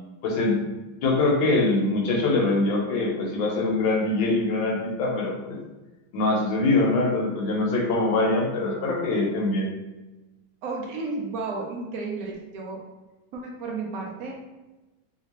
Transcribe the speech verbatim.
Pues el yo creo que el muchacho le vendió que, pues, iba a ser un gran D J y un gran artista, pero, pues, no ha sucedido, ¿no? Entonces, pues, yo no sé cómo vayan, pero espero que estén bien. Ok, wow, increíble. Yo, pues por mi parte.